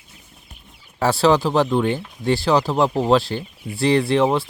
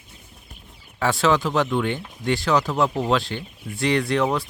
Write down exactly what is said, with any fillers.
কাছে অথবা দূরে, দেশে অথবা প্রবাসে, যে যে অবস্থায়